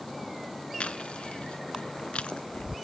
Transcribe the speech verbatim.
(no speech)